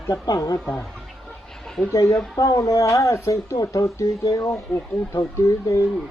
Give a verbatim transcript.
จะป้องตาผมจะยกเป้าเลยฮะใส่ตัวเท่าตีใจอกอกเท่าตีใจ